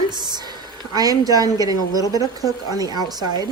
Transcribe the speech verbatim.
I am done getting a little bit of cook on the outside.